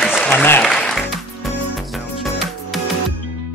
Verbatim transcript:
on that.